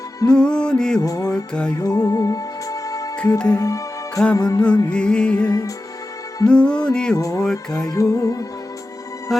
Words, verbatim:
눈이 올까요? 그대 감은 눈 위에 눈이 올까요?